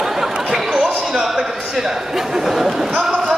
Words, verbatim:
結構惜しいのあったけどしてない。